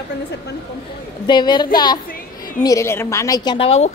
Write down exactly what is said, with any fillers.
De verdad. Sí. Mire, la hermana, y que andaba buscando.